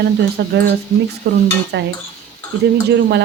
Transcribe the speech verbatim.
त्यानंतर सगळं व्यवस्थित मिक्स करून घ्यायचं आहे. इथे मी जे रुमाला